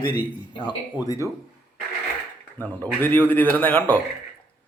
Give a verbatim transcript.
ഉതിരി ആ ഉതിരു എന്നുണ്ടോ ഉതിരി ഉതിരി വരുന്നത് കണ്ടോ